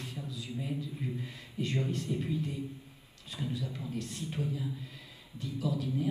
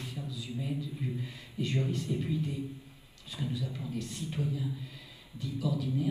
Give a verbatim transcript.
sciences humaines, les juristes, et puis des, ce que nous appelons des citoyens dits ordinaires.